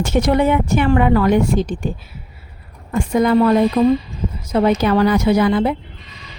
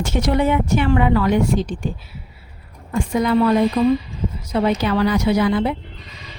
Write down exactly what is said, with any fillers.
আজকে চলে যাচ্ছি আমরা নলেজ সিটিতে। আসসালামু আলাইকুম, সবাই কেমন আছো জানাবে।